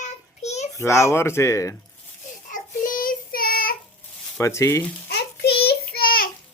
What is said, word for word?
Flower છે. પછી